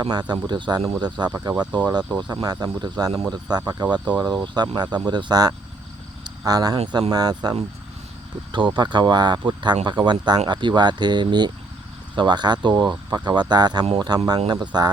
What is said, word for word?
สัมมาสัมพุทธัสสะนะโมตัสสะภะคะวะโตอะระหะโตสัมมาสัมพุทธัสสะนะโมตัสสะภะคะวะโตอะระหะโตสัมมาสัมพุทธัสสะอะระหังสัมมาสัมพุทโธภะคะวาพุทธังภะคะวันตังอภิวาเทมิสวากขาโตภะคะวตาธัมโมธัมมังนัมปะสา